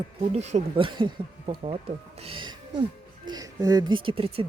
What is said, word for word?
Подушок багато. двісті тридцять